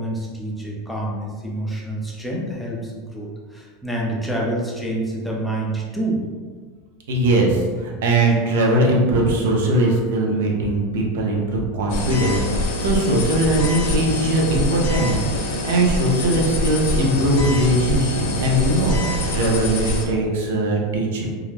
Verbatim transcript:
Moments teach calmness, emotional strength helps growth, and travels change the mind too. Yes, and travel improves social skill, meeting people improve confidence. So social learning is uh, important, and social skills improve relationship. And you know, travel mistakes uh, teach